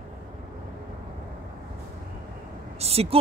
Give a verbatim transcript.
Sicuro